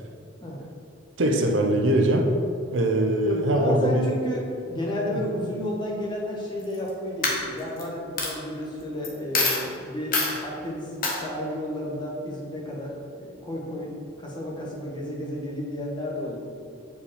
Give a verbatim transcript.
Tek seferle geleceğim. Ee, Yok, hem orada bir... çünkü genelde böyle uzun yoldan gelenler şey de yapmayı değiştiriyor. Yani bari buradan böyle şöyle e, bir Akdeniz sahil yollarından İzmir'e kadar koy koy kasaba kasaba geze geze geleyim diyenler de oluyor.